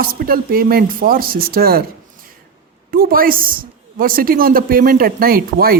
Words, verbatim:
hospital payment for sister. Two boys were sitting on the payment at night. Why?